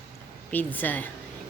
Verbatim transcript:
pizza